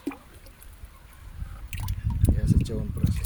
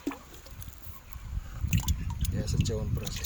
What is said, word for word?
हे असं जेवण पण असतं.